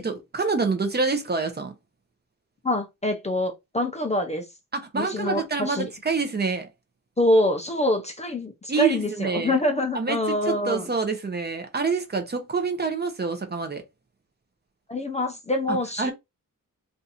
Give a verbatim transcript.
えっと、カナダのどちらですか、あやさん？あ、えっと、バンクーバーです。あ、バンクーバーだっ西のたらまだ端。近いですね。そう、そう、近い、近いいでいんですよ。すね。あ、めっちゃちょっとうん、そうですね。あれですか、直行便ってありますよ、大阪まで？あります。であ、も、出あれ